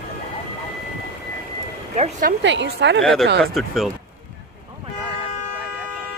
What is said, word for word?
There's something inside of yeah, the cone. Yeah, they're custard filled.